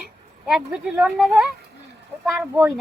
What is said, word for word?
এক বিটি লোন নেবে, তার বই